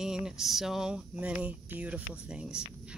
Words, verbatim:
So many beautiful things.